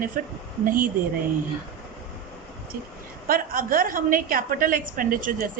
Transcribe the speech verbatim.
Benefit नहीं दे रहे हैं, ठीक। पर अगर हमने कैपिटल एक्सपेंडिचर जैसे